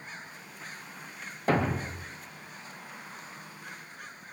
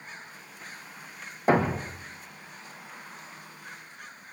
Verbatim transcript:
(no speech)